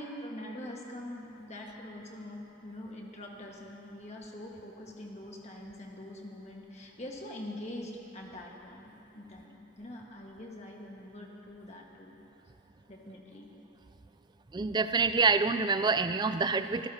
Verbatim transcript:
Ronaldo has come, that would also you know interrupt us. You know, we are so focused in those times and those moments. We are so engaged at that time. time. You know, I guess I remember too that too. Definitely. Mm, Definitely, I don't remember any of that because